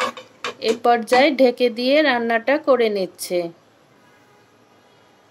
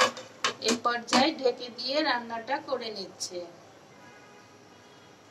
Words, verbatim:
এ পর্যায়ে ঢেকে দিয়ে রান্নাটা করে নিচ্ছে।